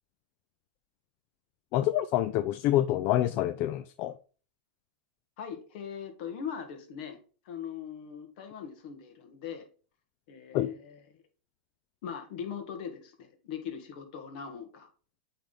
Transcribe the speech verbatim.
松村さんってお仕事何されてるんですか？はい、えーと、今はですね、あのー台湾に住んでいるんで、はい。えーまあ、リモートでですね、できる仕事を何本か